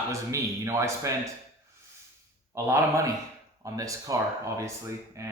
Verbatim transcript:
That was me. You know, I spent a lot of money on this car, obviously, and